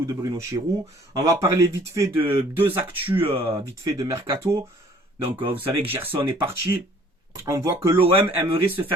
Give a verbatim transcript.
de Bruno Chiroux. On va parler vite fait de deux actus euh, vite fait de mercato. Donc euh, vous savez que Gerson est parti. On voit que l'O M aimerait se faire